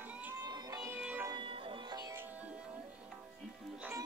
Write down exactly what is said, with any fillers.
(no speech)